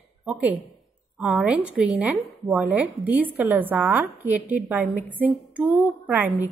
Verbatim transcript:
Okay, orange, green and violet, these colors are created by mixing two primary